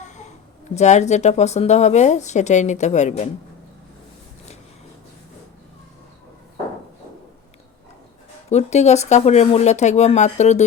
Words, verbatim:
যার যেটা পছন্দ হবে সেটাই নিতে পারবেন। প্রতি গজ কাপড়ের মূল্য থাকবে মাত্র